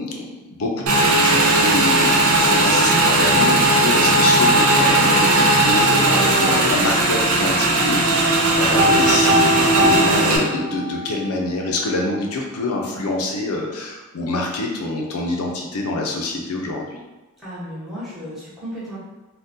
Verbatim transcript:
Beaucoup de gens assistent à une exposition de de, de quelle manière est-ce que la nourriture peut influencer euh, ou marquer ton, ton identité dans la société aujourd'hui? Ah, mais moi, je suis complètement